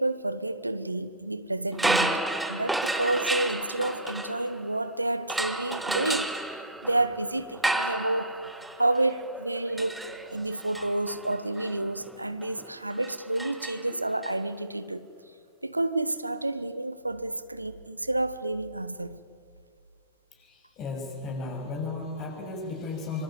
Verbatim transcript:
Don't forget to be, be present. What they are thinking, they are busy. How will we look in the photos or the videos, and these habits slowly changes our identity too. Because we started living for the screen instead of living ourselves. Yes, and uh, when our happiness depends on the